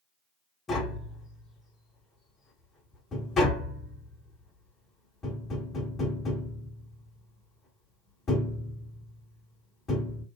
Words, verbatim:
(no speech)